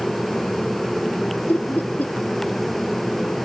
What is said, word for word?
(no speech)